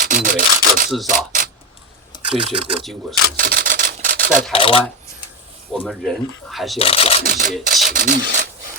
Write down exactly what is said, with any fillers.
因为我至少追随过、经过审视，在台湾，我们人还是要讲一些情义，